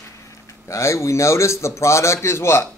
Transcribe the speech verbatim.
Okay, we notice the product is what?